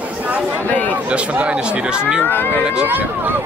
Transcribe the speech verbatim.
Nee. Dat is van Dynasty, dus een nieuw Lexus, ja.